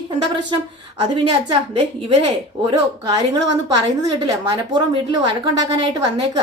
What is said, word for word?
എന്താ പ്രശ്നം? അത് പിന്നെ അച്ഛാ ദേ ഇവരെ ഓരോ കാര്യങ്ങൾ വന്ന് പറയുന്നത് കേട്ടില്ല, മനഃപൂർവ്വം വീട്ടിൽ വഴക്കുണ്ടാക്കാനായിട്ട് വന്നേക്കുക.